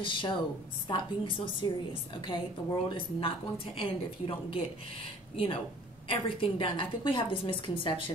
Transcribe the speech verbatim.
show. Stop being so serious, okay? The world is not going to end if you don't get, you know, everything done. I think we have this misconception